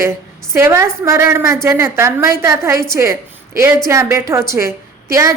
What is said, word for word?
સેવા સ્મરણમાં જેને તન્મયતા થાય છે એ જ્યાં બેઠો છે ત્યાં